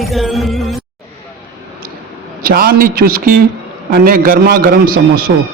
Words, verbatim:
ચાની ચુસ્કી અને ગરમા ગરમ સમોસો.